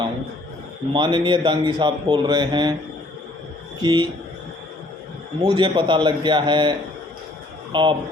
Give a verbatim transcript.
माननीय दांगी साहब बोल रहे हैं कि मुझे पता लग गया है, आप